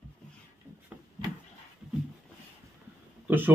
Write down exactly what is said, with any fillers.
तो